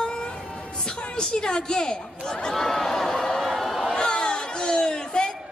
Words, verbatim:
성실하게